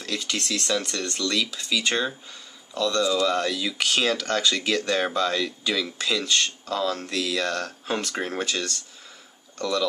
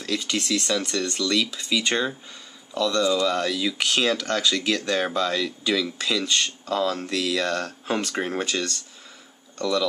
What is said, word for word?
H T C Sense's Leap feature, although uh, you can't actually get there by doing pinch on the uh, home screen, which is a little